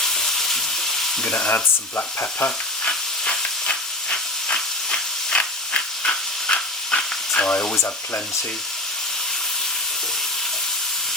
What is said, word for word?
I'm going to add some black pepper. So I always add plenty.